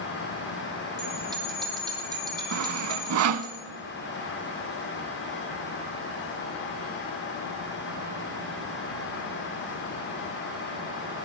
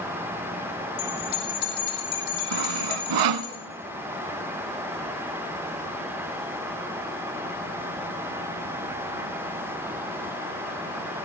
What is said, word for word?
(no speech)